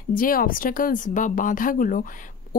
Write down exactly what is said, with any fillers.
যে অবস্ট্যাকলস বা বাধাগুলো